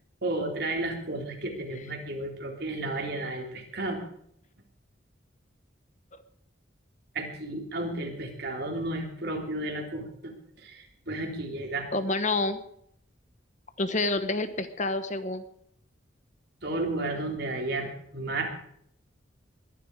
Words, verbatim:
Otra de las cosas que tenemos aquí muy propia es la variedad del pescado. Aquí, aunque el pescado no es propio de la costa, pues aquí llega ¿Cómo no? Entonces, ¿de dónde es el pescado según? todo lugar donde haya mar,